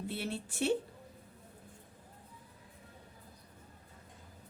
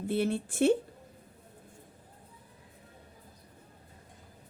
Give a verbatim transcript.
দিয়ে নিচ্ছি।